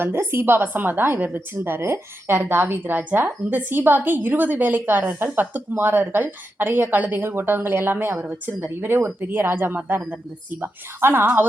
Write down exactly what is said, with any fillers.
வந்து சீபா வசமாக தான் இவர் வச்சுருந்தாரு. யார்? தாவீது ராஜா. இந்த சீபாக்கு இருபது வேலைக்காரர்கள், பத்து குமாரர்கள், நிறைய கழுதைகள், ஒட்டகங்கள் எல்லாமே அவர் வச்சுருந்தார். இவரே ஒரு பெரிய ராஜா மாதிரி தான் இருந்தார் இந்த சீபா. ஆனால் அவர்